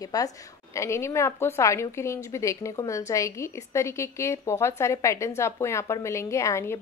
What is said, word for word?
के पास। एंड इन्हीं में आपको साड़ियों की रेंज भी देखने को मिल जाएगी। इस तरीके के बहुत सारे पैटर्न्स आपको यहाँ पर मिलेंगे एंड ये